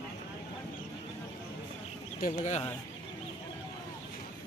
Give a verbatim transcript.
ते बघा हा